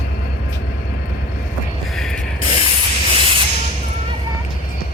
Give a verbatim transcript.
(no speech)